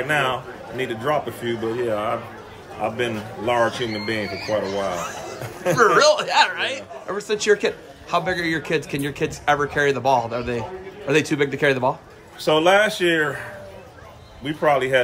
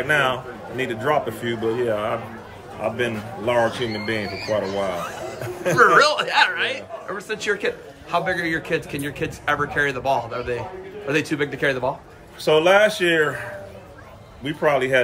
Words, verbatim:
Now, I need to drop a few, but yeah, I've, I've been a large human being for quite a while. For real? Yeah, right? Yeah. Ever since your kid, how big are your kids? Can your kids ever carry the ball? Are they, are they too big to carry the ball? So last year, we probably had